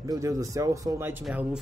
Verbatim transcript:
Meu Deus do céu, eu sou o Nightmare Luffy.